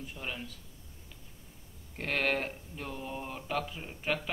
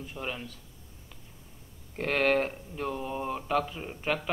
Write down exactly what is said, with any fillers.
insurance के जो tractor